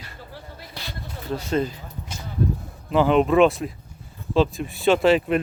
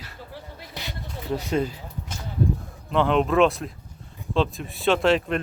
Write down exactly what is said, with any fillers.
Красиві. Ноги оброслі. Хлопці, все так як ви